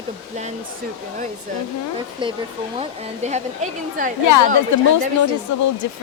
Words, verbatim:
The bland soup, you know, it's a mm-hmm. very flavorful one, and they have an egg inside. Yeah, as well, that's the most noticable difference.